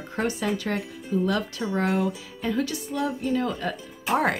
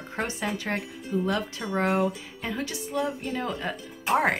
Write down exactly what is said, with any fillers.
Crow-centric, who love tarot, and who just love, you know, uh, art